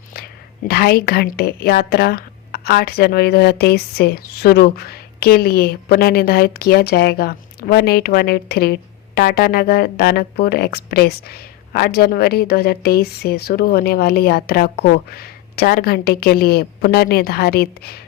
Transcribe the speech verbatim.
ढाई घंटे यात्रा आठ जनवरी दो हज़ार तेईस से शुरू के लिए पुनः निर्धारित किया जाएगा। One eight one eight three Tata नगर दानापुर एक्सप्रेस आठ जनवरी दो हज़ार तेईस से शुरू होने वाली यात्रा को चार घंटे के लिए पुनर्निर्धारित